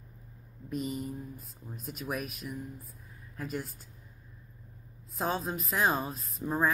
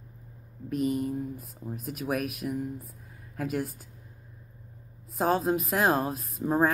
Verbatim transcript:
beings or situations have just solved themselves miraculously.